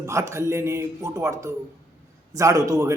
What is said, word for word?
भात खाल्ल्याने पोट वाढतं, जाड होतो वगैरे.